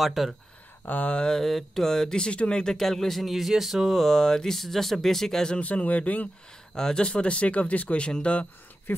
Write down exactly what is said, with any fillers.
water. Uh, to, uh, this is to make the calculation easier. So uh, this is just a basic assumption we are doing uh, just for the sake of this question. The